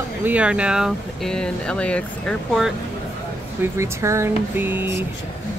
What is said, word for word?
We are now in L A X airport. We've returned the